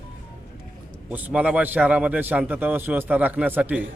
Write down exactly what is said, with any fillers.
उस्मानाबाद शहरामध्ये शांतता व सुव्यवस्था राखण्यासाठी